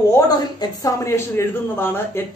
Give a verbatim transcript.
ഓർഡറിൽ എക്സാമിനേഷൻ എഴുതുന്നതാണ്